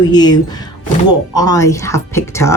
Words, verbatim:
you what I have picked up.